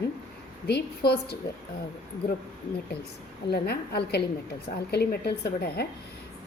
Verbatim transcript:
The first group metals இல்லைன்னா alkali metals. Alkali மெட்டல்ஸை விட